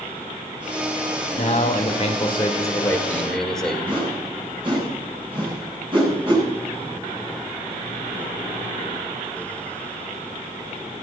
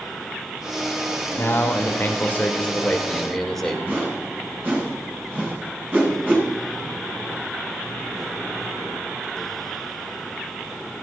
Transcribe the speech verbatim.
Now I'm thankful search is quietly really saved me.